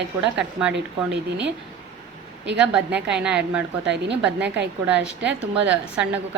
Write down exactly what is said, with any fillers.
ಕೂಡ ಕಟ್ ಮಾಡಿ ಇಟ್ಕೊಂಡಿದ್ದೀನಿ. ಈಗ ಬದನೆಕಾಯಿನ ಆ್ಯಡ್ ಮಾಡ್ಕೋತಾ ಇದ್ದೀನಿ. ಬದನೆಕಾಯಿ ಕೂಡ ಅಷ್ಟೇ ತುಂಬ ಸಣ್ಣಗೂ